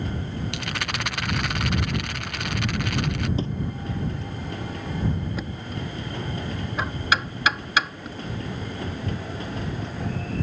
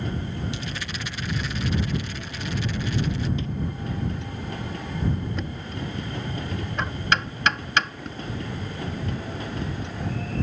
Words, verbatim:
(no speech)